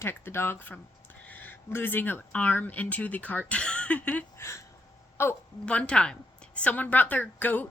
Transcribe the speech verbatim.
protect the dog from losing an arm into the cart. Oh, one time, someone brought their goat